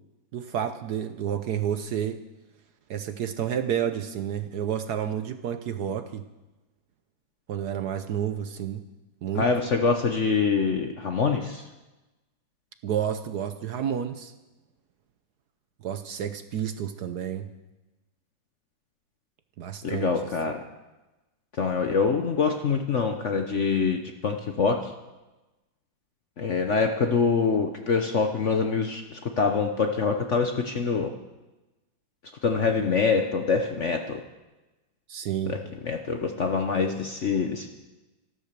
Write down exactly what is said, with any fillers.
do fato de- do rock and roll ser essa questão rebelde, assim, né? Eu gostava muito de punk rock quando eu era mais novo, assim, Ah, muito. você gosta de Ramones? Gosto, gosto de Ramones, gosto de Sex Pistols também, bastante, Legal, assim. cara. Então, eu, eu não gosto muito não, cara, de, de punk rock. É, na época do que o pessoal, que meus amigos escutavam punk rock, eu tava escutando, escutando heavy metal, death metal, black Sim. metal. Eu gostava mais desse, desse.